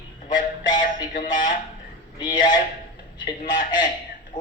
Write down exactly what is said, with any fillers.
વત્તા sigma D I છેદમાં N